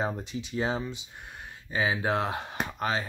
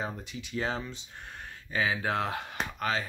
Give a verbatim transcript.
down the T T Ms, and uh, I